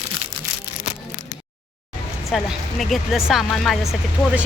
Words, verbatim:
चला मी घेतलं सामान माझ्यासाठी थोडंसं